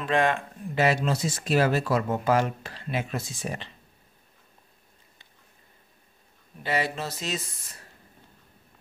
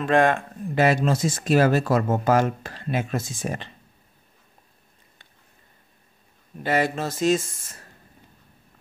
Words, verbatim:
আমরা ডায়াগনোসিস কিভাবে করব পাল্প নেক্রোসিসের। ডায়াগনোসিস